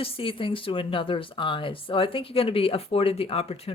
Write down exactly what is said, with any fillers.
to see things through another's eyes. So I think you're going to be afforded the opportunity